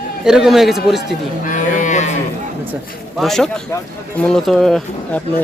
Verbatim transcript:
এরকম হয়ে গেছে পরিস্থিতি। আচ্ছা দর্শক, মূলত আপনি